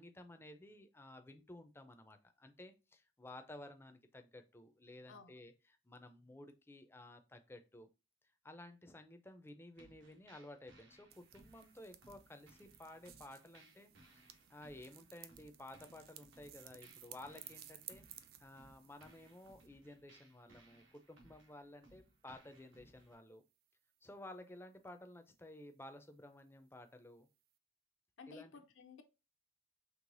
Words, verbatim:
సంగీతం అనేది ఆహ్, వింటూ ఉంటామనమాట. అంటే వాతావరణానికి తగ్గట్టు, లేదంటే అవును. మన మూడ్‌కి ఆహ్, తగ్గట్టు అలాంటి సంగీతం విని, విని, విని అలవాటయిపోయింది. సో, కుటుంబంతో ఎక్కువ కలిసి పాడే పాటలంటే ఆహ్, ఏముంటాయండి పాత పాటలుంటాయి గదా! ఇప్పుడు వాళ్ళకేంటంటే ఆహ్, మనమేమో ఈ జనరేషన్ వాళ్ళము, కుటుంబం వాళ్ళంటే పాత జనరేషన్ వాళ్ళు. సో, వాళ్ళకెలాంటి పాటలు నచ్చుతాయి? బాలసుబ్రహ్మణ్యం పాటలు అంటే ఇలాంటి ఇప్పుడు ట్రెండింగ్